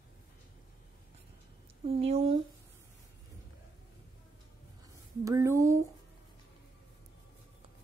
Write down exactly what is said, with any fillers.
new, blue,